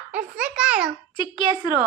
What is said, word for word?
ಹೆಸರು ಕಾಳು ಚಿಕ್ಕ ಹೆಸರು